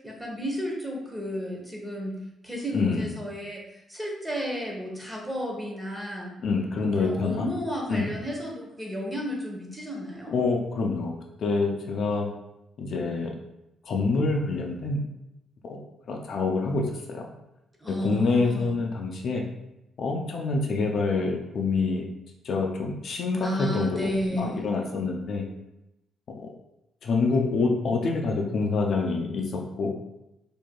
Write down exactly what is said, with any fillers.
약간 미술 쪽 그 지금 계신 음. 곳에서의 실제 뭐 작업이나 음 그런 뭐 거에 그런 변화? 업무와 음. 관련해서도 그게 영향을 좀 미치셨나요? 어 그럼요. 그때 제가 이제 건물 관련된 뭐 그런 작업을 하고 있었어요. 근데 아. 국내에서는 당시에 엄청난 재개발 붐이 진짜 좀 심각할 아 정도로 막 네. 일어났었는데 어 전국 오 어딜 가도 공사장이 있었고